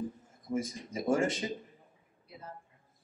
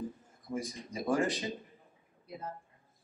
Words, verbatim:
How is it? The ownership?